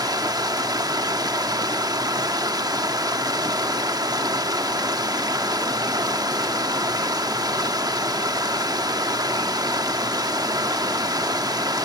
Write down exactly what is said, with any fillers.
(no speech)